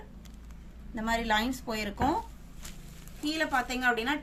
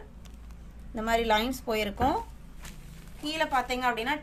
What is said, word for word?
இந்த மாதிரி லைன்ஸ் போயிருக்கும். கீழே பாத்தீங்க அப்படின்னா